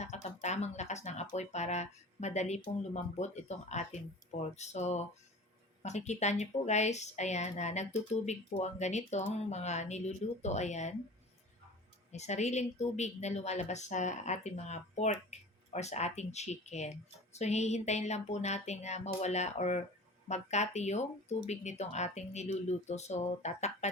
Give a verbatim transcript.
nakatamtamang lakas ng apoy para madali pong lumambot itong ating pork. So, makikita niyo po guys, ayan, uh, nagtutubig po ang ganitong mga niluluto, ayan. May sariling tubig na lumalabas sa ating mga pork or sa ating chicken. So, hihintayin lang po natin uh, mawala or magkati yung tubig nitong ating niluluto. So, tatakpan